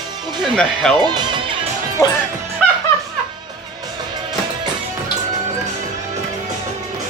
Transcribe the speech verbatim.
What in the hell? What?